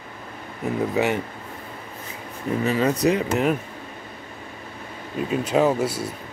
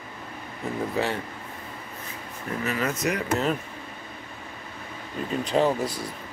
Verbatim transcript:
in the vent. And then that's it, man. You can tell this is